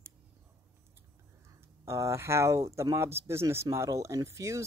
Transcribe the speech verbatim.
uh, how the mob's business model infused